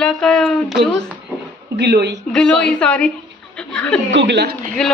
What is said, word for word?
का juice giloy giloy sorry गुगला